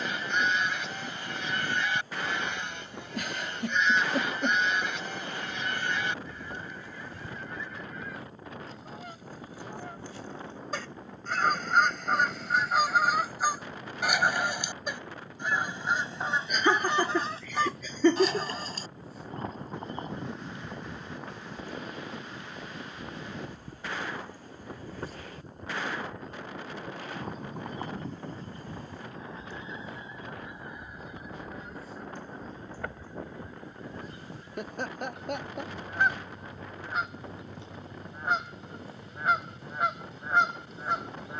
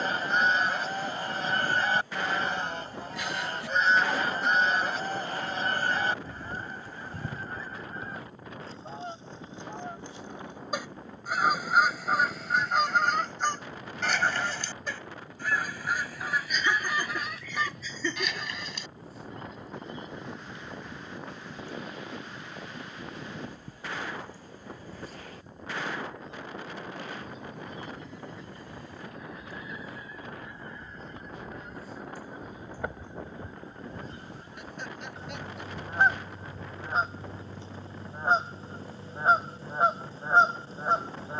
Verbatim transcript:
(no speech)